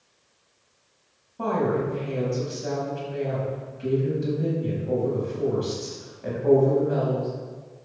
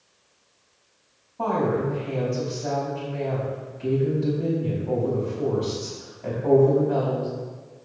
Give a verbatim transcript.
Fire in the hands of savage man gave him dominion over the forests and over the metals.